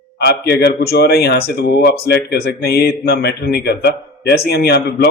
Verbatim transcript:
आपकी अगर कुछ और है यहाँ से तो वो आप सिलेक्ट कर सकते हैं, ये इतना मैटर नहीं करता। जैसे ही हम यहाँ पे ब्लॉक